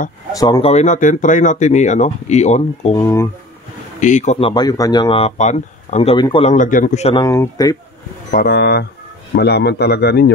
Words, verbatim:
So ang gawin natin, try natin i-ano, i-on kung iikot na ba yung kanyang uh, pan. Ang gawin ko lang, lagyan ko siya ng tape para malaman talaga ninyo